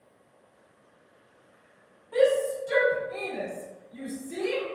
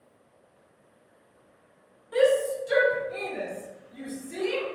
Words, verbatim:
Mister Penis, you see?